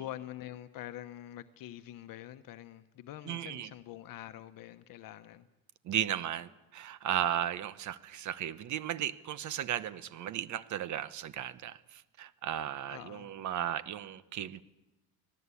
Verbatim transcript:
Subukan mo na yung parang mag-caving ba yun? Parang 'di ba minsan Mm. isang buong araw ba yun kailangan? 'Di naman. Ah, yung sa sa cave hindi mali kung sa Sagada mismo maliit lang talaga ang Sagada. Ah, Oo. yung mga yung cave